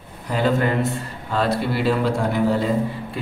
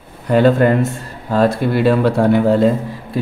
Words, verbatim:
hello friends, आज के video में बताने वाले हैं कि